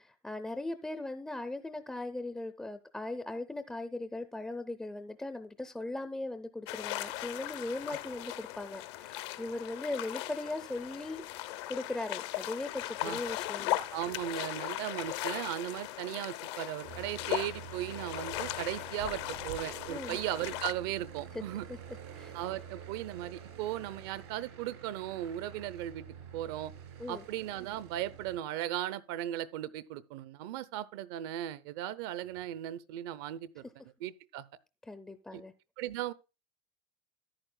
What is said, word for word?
அ நெறைய பேர் வந்து அழுகுன காய்கறிகள் க காய் அழுகுன காய்கறிகள், பழ வகைகள் வந்துட்டு நம்மகிட்ட சொல்லாமயே வந்து குடுத்துருவாங்க. சிலர் வந்து ஏமாத்தி வந்து குடுப்பாங்க. இவர் வந்து வெளிப்படையா சொல்லி குடுக்குறாரே, அதுவே கொஞ்சம் ஆ. பெரிய விஷயம் தான். ஆமாங்க. நல்ல மனுஷன். அந்த மாரி தனியா வச்சிருப்பாரு. அவர் கடைய தேடி போய் நான் வந்து கடைசியா அவர்ட்ட போவேன். ஒரு பை ம். அவருக்காகவே இருக்கும். அவர்ட்ட போய் இந்த மாரி இப்போ நம்ம யாருக்காவது குடுக்கணும், உறவினர்கள் வீட்டுக்கு போறோம். ம். அப்டின்னா தான் பயப்படணும். அழகான பழங்கள கொண்டு போய் குடுக்கணும். நம்ம சாப்பிட தானே, ஏதாவது அழகுனா என்னன்னு சொல்லி நான் வாங்கிட்டு வருவேன், அந்த வீட்டுக்காக. இ கண்டிப்பாங்க. இப்படிதான்